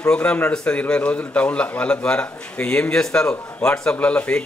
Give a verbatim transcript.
programme నడుస్తుంది ఇరవై రోజులు టౌన్లో వాళ్ళ ద్వారా ఏం చేస్తారో వాట్సాప్లలో ఫేక్